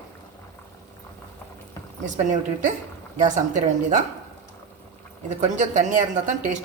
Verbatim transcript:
Mix பண்ணி விட்டுக்கிட்டு case அமுத்திட வேண்டியதான். இது கொஞ்சம் தண்ணியாக இருந்தால் தான் டேஸ்ட்